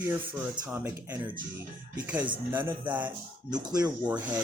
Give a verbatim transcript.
here for atomic energy because none of that nuclear warhead